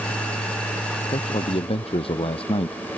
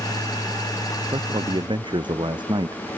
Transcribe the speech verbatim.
First of all, the adventures of last night.